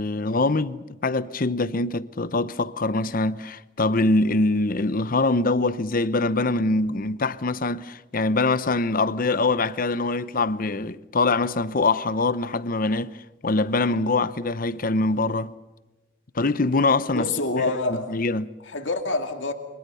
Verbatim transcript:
غامض، حاجة تشدك إن أنت تقعد تفكر مثلا. طب ال ال الهرم دوت ازاي اتبنى؟ اتبنى من من تحت مثلا، يعني بنى مثلا الأرضية الأول، بعد كده إن هو يطلع ب- طالع مثلا فوق أحجار لحد ما بناه، ولا اتبنى من جوه كده هيكل من بره؟ طريقة البناء أصلا بص، نفسها هو متغيرة. حجارة على حجارة.